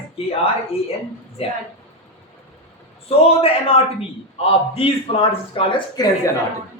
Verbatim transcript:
K R A N Z. So the anatomy of these plants is called as crazy anatomy.